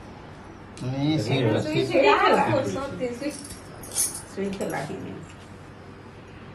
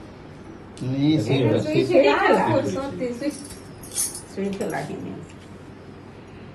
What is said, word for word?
Ni sweet. Sweet sweet lah. Sweet lah ini.